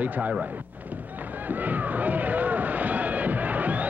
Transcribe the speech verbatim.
Tie right.